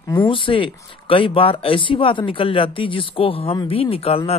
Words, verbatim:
मुंह से कई बार ऐसी बात निकल जाती जिसको हम भी निकालना